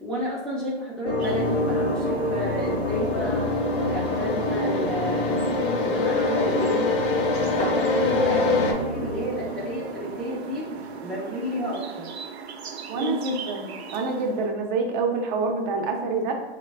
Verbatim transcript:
وانا اصلا شايفه حضرتك بنات بقى، شايفه ازاي بقى اخدنا ايه الاكتريه الثلاثيه دي ذاكرين ليها اكتر. وانا جدا انا جدا انا زيك قوي في الحوار بتاع الاثري ده.